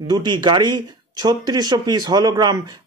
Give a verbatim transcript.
দুটি গাড়ি, ছত্রিশশো পিস হলোগ্রাম